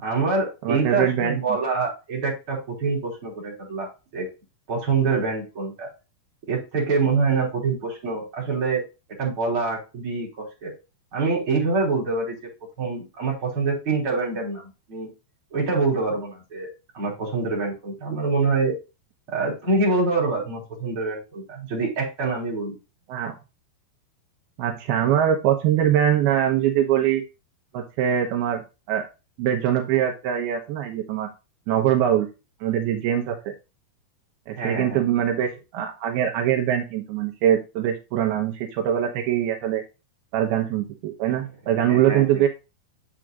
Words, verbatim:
আমার আমার এইটা ফেভারিট আসলে ব্যান্ড। বলা, এটা একটা কঠিন প্রশ্ন করে ফেললাম যে পছন্দের ব্যান্ড কোনটা। এর থেকে মনে হয় না কঠিন প্রশ্ন আসলে এটা বলা খুবই কষ্টের। আমি এইভাবে বলতে পারি যে প্রথম আমার পছন্দের তিনটা ব্যান্ডের নাম, আমি ওইটা বলতে পারবো না যে আমার পছন্দের ব্যান্ড কোনটা। আমার মনে হয় আহ, তুমি কি বলতে পারবা তোমার পছন্দের ব্যান্ড কোনটা যদি একটা নামই বলি? আহ, আচ্ছা, আমার পছন্দের ব্যান্ড আমি যদি বলি হচ্ছে তোমার আহ, বেশ জনপ্রিয় একটা ইয়ে আছে না, এই যে তোমার নগর বাউল, আমাদের যে জেমস আছে, সে হ্যাঁ, কিন্তু হ্যাঁ, মানে বেশ আ- আগের আগের ব্যান্ড, কিন্তু মানে সে তো বেশ পুরানো, আমি সেই ছোটবেলা থেকেই আসলে তার গান শুনতেছি, তাই না? তার গানগুলো হ্যাঁ, কিন্তু হ্যাঁ, বেশ